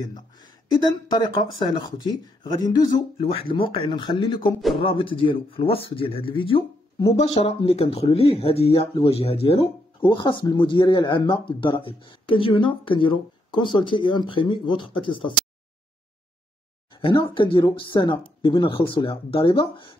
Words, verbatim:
ديالنا. اذا طريقه سهله خوتي، غادي ندوزو لواحد الموقع اللي نخلي لكم الرابط ديالو في الوصف ديال هذا الفيديو مباشره. ملي كندخلوا ليه هذه هي الواجهه ديالو، هو خاص بالمديريه العامه للضرائب. كنجيو هنا كنديروا كونسولتي اي امبريمي فوتر اتيستاسيون. هنا كنديروا السنه اللي بغينا نخلصوا لها الضريبه،